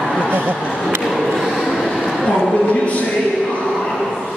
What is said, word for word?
Or will you say,